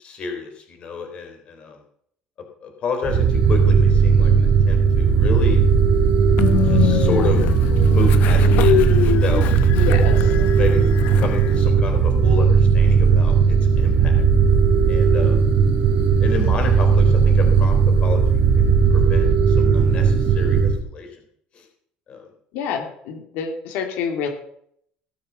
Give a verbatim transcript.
serious, you know, and and, um, ap apologizing too quickly may seem like an attempt to really just sort of move past the issue without Yes. maybe coming to some kind of a full understanding about its impact, and, um, and in minor conflicts, I think a prompt apology can prevent some unnecessary escalation. Um Yeah, th those are two real